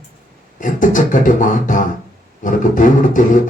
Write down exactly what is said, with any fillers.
ఎంత చక్కటి మాట మనకు దేవుడు తెలియ